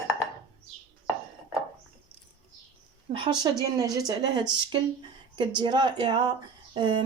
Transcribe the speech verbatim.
الحرشه ديالنا جات على هذا الشكل، كتجي رائعه.